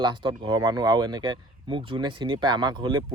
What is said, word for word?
লাষ্টত ঘৰৰ মানুহ আৰু এনেকৈ মোক যোনে চিনি পায় আমাৰ ঘৰলৈ